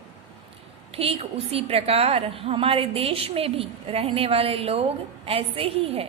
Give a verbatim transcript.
ठीक उसी प्रकार हमारे देश में भी रहने वाले लोग ऐसे ही है।